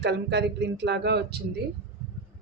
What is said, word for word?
Kalamkari print లాగా వచ్చింది.